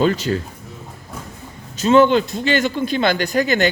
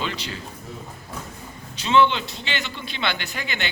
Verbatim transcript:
옳지. 주먹을 두 개에서 끊기면 안 돼. 세 개, 네